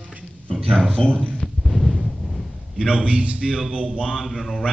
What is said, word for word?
from California. You know, we still go wandering around